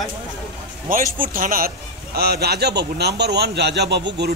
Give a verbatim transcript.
মহেশপুর থানার Rajababu number one Rajababu গরু